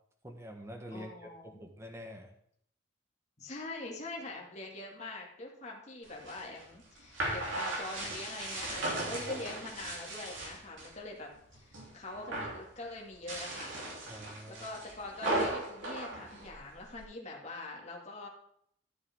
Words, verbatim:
คุณแอมน่าจะโอเลี้ยงเยอะกว่า้ ผมแน่ใช่ใช่ค่ะแอมเลี้ยงเยอะมากด้วยความที่แบบว่าแอมเก็บแมวจรมาเลี้ยงอะไรเงี้ยแล้วเราก็ได้เลี้ยงมานานแล้วด้วยอย่างเงี้ยค่ะมันก็เลยแบบเขาก็มีก็เลยมีเยอะอะค่ะๆอ๋อแล้วก็แต่ก่อนก็เลี้ยงในกรุงเทพค่ะอย่างแล้วคราวนี้แบบว่าเราก็